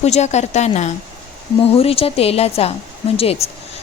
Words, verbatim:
पूजा करताना मोहरीच्या तेलाचा म्हणजेच